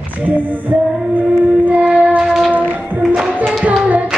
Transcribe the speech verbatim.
It's done now, the multicolored